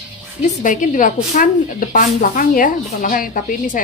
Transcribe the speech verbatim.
Ini sebaiknya dilakukan depan belakang ya, bukan belakang, tapi ini saya